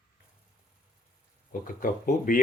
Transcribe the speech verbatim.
ఒక కప్పు బియ్యం,